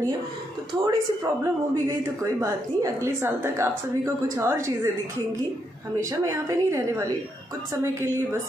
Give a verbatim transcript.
तो थोड़ी सी प्रॉब्लम हो भी गई तो कोई बात नहीं, अगले साल तक आप सभी को कुछ और चीज़ें दिखेंगी। हमेशा मैं यहाँ पे नहीं रहने वाली, कुछ समय के लिए बस